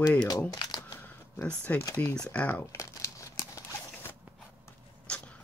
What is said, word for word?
well. Let's take these out.